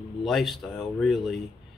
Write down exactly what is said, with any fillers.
lifestyle, really.